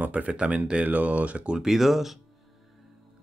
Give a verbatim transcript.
perfectamente los esculpidos.